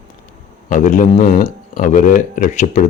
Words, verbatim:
അതിൽ നിന്ന് അവരെ രക്ഷപ്പെടുത്തി